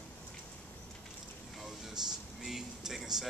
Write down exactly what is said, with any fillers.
You know, just me taking